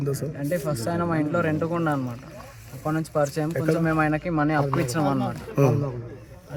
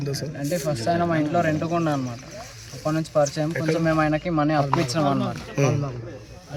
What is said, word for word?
అంటే ఫస్ట్ ఆయన మా ఇంట్లో రెంట్ కొండ అనమాట. అప్పటి నుంచి పరిచయం. కొంచెం మేము ఆయనకి మనీ అప్పు ఇచ్చినాం అనమాట.